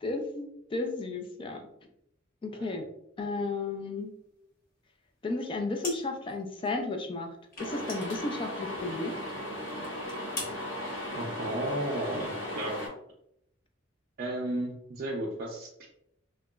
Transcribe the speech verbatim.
Der ist, der ist süß, ja. Okay. Ähm, wenn sich ein Wissenschaftler ein Sandwich macht, ist es dann wissenschaftlich belegt? Oh, ja. Ähm, sehr gut. Was